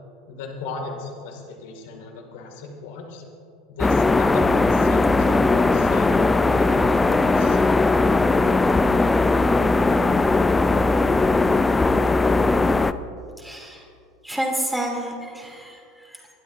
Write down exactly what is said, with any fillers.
The quiet sophistication of a classic watch, this intimacy is so effortless. Transcend